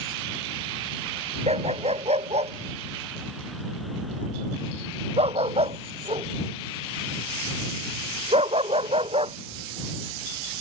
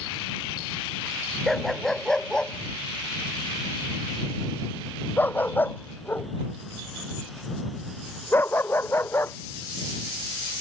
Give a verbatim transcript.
(no speech)